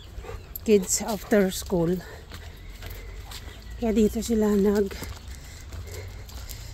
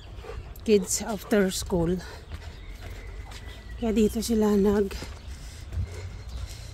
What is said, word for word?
kids after school. Kaya dito sila nag